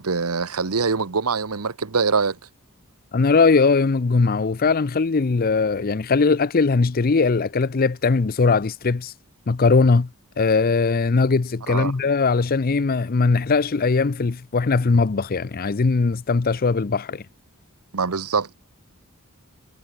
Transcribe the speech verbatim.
خليها يوم الجمعة يوم المركب ده، ايه رأيك؟ انا رايي اه يوم الجمعه، وفعلا خلي ال يعني خلي الاكل اللي هنشتريه الاكلات اللي هي بتتعمل بسرعه دي، ستريبس، مكرونه، آه، ناجتس، الكلام اه ده علشان ايه ما, ما نحرقش الايام في الف... واحنا في المطبخ، يعني عايزين نستمتع شويه بالبحر يعني. ما بالظبط.